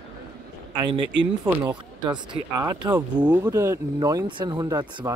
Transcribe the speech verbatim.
Eine Info noch, das Theater wurde neunzehnhundertzwanzig